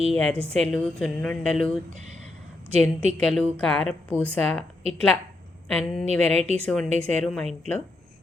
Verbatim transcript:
ఈ అరిసెలు, సున్నుండలు, జంతికలు, కారపూస ఇట్లా అన్ని వెరైటీస్ వండేశారు మా ఇంట్లో.